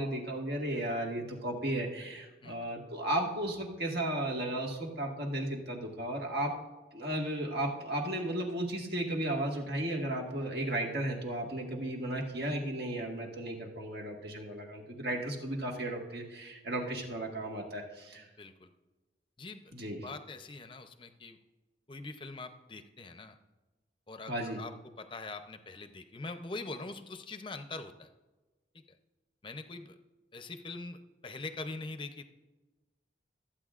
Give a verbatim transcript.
देखा होगा अरे यार ये तो कॉपी है। हुँ, हुँ। अ, तो आपको उस वक़्त कैसा लगा? उस वक़्त आपका दिल कितना दुखा? और आप अ, आप आपने मतलब वो चीज़ के लिए कभी आवाज़ उठाई है? अगर आप एक राइटर हैं, तो आपने कभी मना किया है कि नहीं यार मैं तो नहीं कर पाऊँगा एडॉप्टेशन वाला काम? क्योंकि राइटर्स को भी काफ़ी एडॉप्टे एडॉप्टेशन वाला काम आता है। बिल्कुल। जी, ब जी। बात ऐसी है ना उसमें कि कोई भी फ़िल्म आप देखते हैं ना और हाँ अगर जी। आपको पता है आपने पहले देखी मैं वही बोल रहा हूँ उस उस चीज़ में अंतर होता है, ठीक है? मैंने कोई ब ऐसी फ़िल्म पहले कभी नहीं देखी थी।